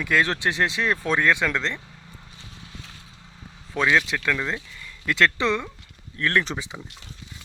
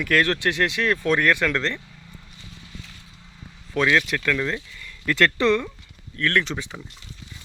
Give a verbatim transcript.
KG వచ్చేసేసి four years అండి. ఇది ఫోర్ ఇయర్స్ చెట్టు అండి. ఇది ఈ చెట్టు ఈల్డింగ్ చూపిస్తాను మీకు.